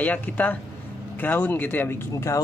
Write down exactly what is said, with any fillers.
Kayak kita gaun gitu ya, bikin gaun.